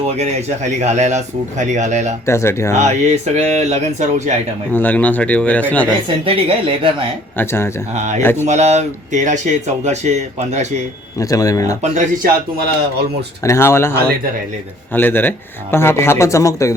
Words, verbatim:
वगैरे याच्या खाली घालायला, सूट खाली घालायला त्यासाठी. हा हे सगळे लग्न सर्वचे आयटम आहे, लग्नासाठी वगैरे असं ना. सिंथेटिक आहे, लेदर नाही. अच्छा अच्छा. हा हे तुम्हाला तेराशे, चौदाशे, पंधराशे याच्यामध्ये मिळणार. पंधराशेच्या आत तुम्हाला ऑलमोस्ट. आणि हा वाला हा लेदर आहे. लेदर हा लेदर आहे, पण हा हा पण चमकतो.